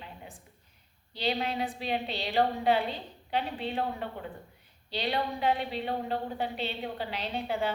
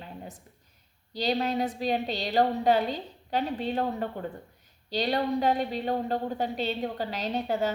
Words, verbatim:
Minus B. ఏ minus B అంటే ఏలో ఉండాలి కానీ బీలో ఉండకూడదు. ఏలో ఉండాలి బీలో ఉండకూడదు అంటే ఏంది, ఒక నైనే కదా.